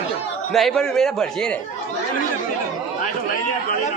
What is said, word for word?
નહીં પણ મેરા ભરશે ને